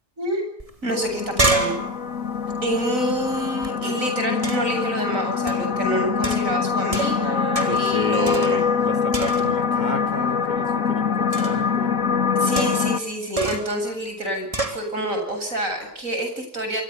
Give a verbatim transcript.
No sé qué está pasando. Y, y literal no le dije lo demás, o sea, lo que no nos consideraba su amiga y lo otro. La está tratando de caca, que era súper inconstante. Sí, sí, sí, sí. Entonces literal fue como, o sea, que esta historia